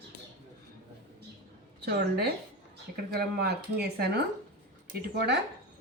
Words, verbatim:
చూడండి, ఇక్కడ కూడా మార్కింగ్ వేసాను. ఇటు కూడా